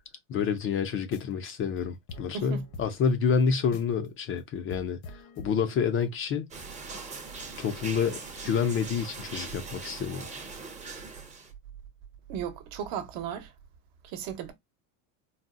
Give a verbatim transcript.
Böyle bir dünyaya çocuk getirmek istemiyorum lafı. Aslında bir güvenlik sorununu şey yapıyor. Yani bu lafı eden kişi toplumda güvenmediği için çocuk yapmak istemiyor. Yok, çok haklılar. Kesinlikle